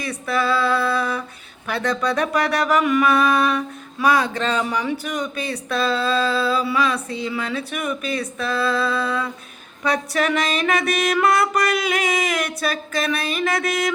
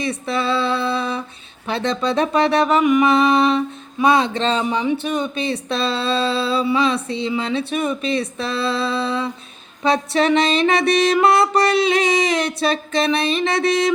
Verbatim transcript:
పద పద పదవమ్మ మా గ్రామం చూపిస్తా, మా సీమను చూపిస్తా. పచ్చనైనది మా పల్లె, చక్కనైనది